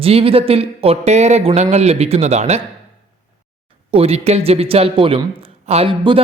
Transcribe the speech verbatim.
ജീവിതത്തിൽ ഒട്ടേറെ ഗുണങ്ങൾ ലഭിക്കുന്നതാണ്. ഒരിക്കൽ ജപിച്ചാൽ പോലും അത്ഭുത